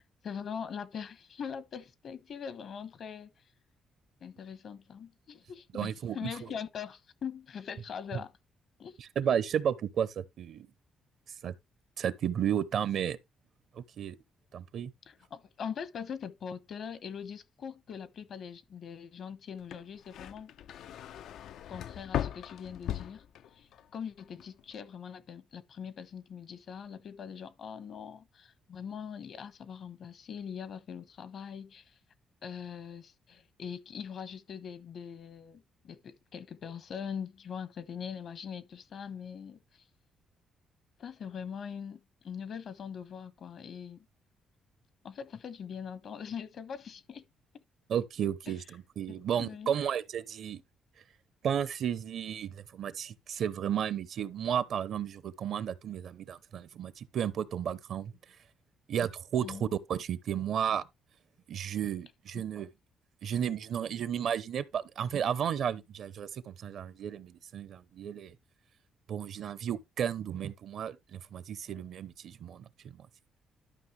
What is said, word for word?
C'est vraiment la, per- la perspective est vraiment très intéressante là. Donc, il faut, il faut, Merci encore pour cette phrase-là. je sais pas, je sais pas pourquoi ça te, ça, ça t'éblouit autant, mais ok, t'en prie. En, en fait, c'est parce que c'est porteur et le discours que la plupart des, des gens tiennent aujourd'hui, c'est vraiment contraire à ce que tu viens de dire. Comme je t'ai dit, tu es vraiment la, la première personne qui me dit ça. La plupart des gens, oh non, vraiment, l'I A, ça va remplacer, l'I A va faire le travail. Euh, et qu'il y aura juste des, des, des, quelques personnes qui vont entretenir les machines et tout ça. Mais ça, c'est vraiment une, une nouvelle façon de voir, quoi. Et en fait, ça fait du bien d'entendre. Je ne sais pas si... Ok, ok, je t'en prie. Bon, Oui. comme moi, je t'ai dit, pensez-y, l'informatique, c'est vraiment un métier. Moi, par exemple, je recommande à tous mes amis d'entrer dans l'informatique, peu importe ton background. Il y a trop, trop Mhm. d'opportunités. Moi, je, je ne, je n'ai, je n'aurais- je m'imaginais pas. En fait, avant, j'avais- j'avais- je restais comme ça, j'enviais les médecins, j'enviais les. Bon, je n'envie aucun domaine. Pour moi, l'informatique, c'est le meilleur métier du monde actuellement.